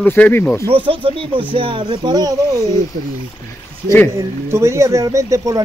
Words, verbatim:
Ustedes mismos. Nosotros mismos se ha reparado. Sí, sí, el, el, tubería realmente por la